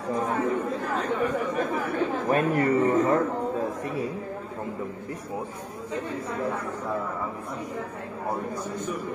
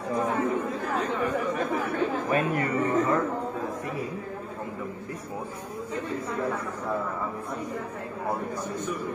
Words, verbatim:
So when you heard the singing from the bishop, it is like uh, I was all